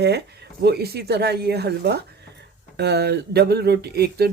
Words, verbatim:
है वो इसी तरह ये हलवा डबल रोटी, एक तो